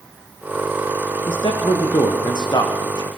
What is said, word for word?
He stepped through the door and stopped.